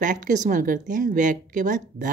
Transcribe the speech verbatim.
Fact का इस्तेमाल करते हैं। वैक्ट के बाद द